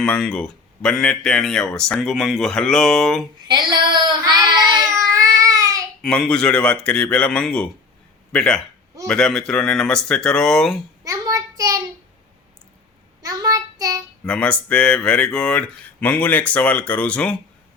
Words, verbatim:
મંગુ બંને ટેણીયાઓ સંગુ મંગુ hello hello hi મંગુ જોડે વાત કરીએ પહેલા મંગુ બેટા બધા મિત્રોને નમસ્તે કરો નમસ્તે નમસ્તે નમસ્તે વેરી ગુડ મંગુને એક સવાલ કરું છું